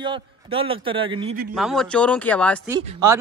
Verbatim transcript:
यार डर लगता रहा कि नींद नहीं। मामू चोरों की आवाज थी और